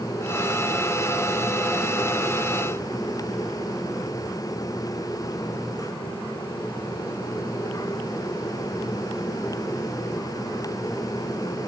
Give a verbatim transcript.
(no speech)